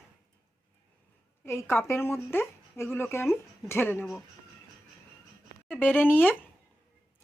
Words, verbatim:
এই কাপের মধ্যে এগুলোকে আমি ঢেলে নেব। বেড়ে নিয়ে